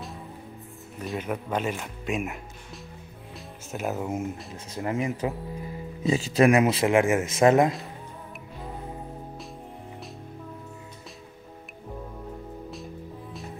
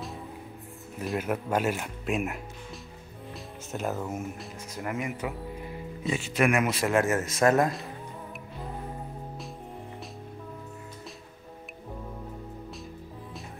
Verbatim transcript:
de verdad vale la pena. Este lado un estacionamiento y aquí tenemos el área de sala.